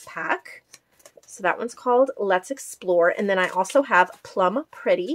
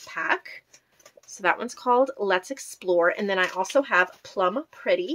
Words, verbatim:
pack. So that one's called Let's Explore. And then I also have Plum Pretty.